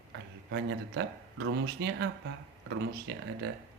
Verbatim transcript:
Alfanya tetap, rumusnya apa? Rumusnya ada